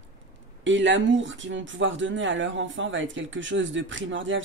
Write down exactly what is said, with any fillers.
Et l'amour qu'ils vont pouvoir donner à leur enfant va être quelque chose de primordial.